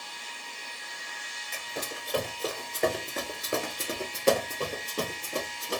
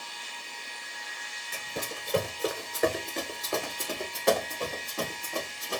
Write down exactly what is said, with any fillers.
(no speech)